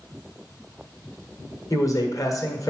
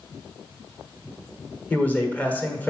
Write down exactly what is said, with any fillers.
He was a passing